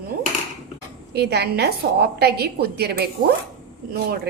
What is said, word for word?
ಇದನ್ನ ಸಾಫ್ಟ್ ಆಗಿ ಕುದ್ದಿರಬೇಕು ನೋಡ್ರಿ.